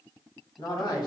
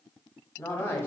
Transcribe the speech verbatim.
All right.